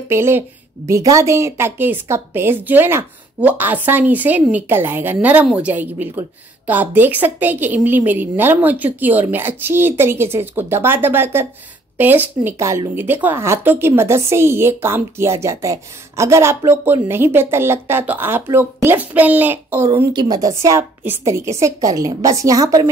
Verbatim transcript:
पहले भिगा दें ताकि इसका पेस्ट जो है ना वो आसानी से निकल आएगा, नरम हो जाएगी बिल्कुल। तो आप देख सकते हैं कि इमली मेरी नरम हो चुकी है और मैं अच्छी तरीके से इसको दबा दबा कर पेस्ट निकाल लूंगी। देखो हाथों की मदद से ही ये काम किया जाता है। अगर आप लोग को नहीं बेहतर लगता तो आप लोग ग्लव्स पहन लें और उनकी मदद से आप इस तरीके से कर लें। बस यहाँ पर